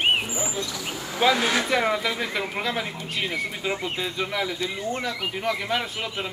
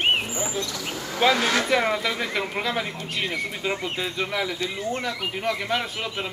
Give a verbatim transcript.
Quando iniziarono a trasmettere un programma di cucina subito dopo il telegiornale dell'una, continuò a chiamare solo per